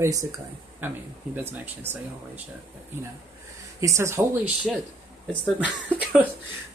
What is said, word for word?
Basically. I mean, he doesn't actually say holy shit, but, you know. He says holy shit. It's the